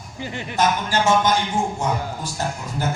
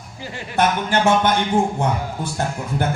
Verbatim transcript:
Takutnya bapak ibu, wah Ustaz kok sudah